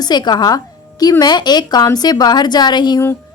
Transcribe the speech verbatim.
से कहा कि मैं एक काम से बाहर जा रही हूँ,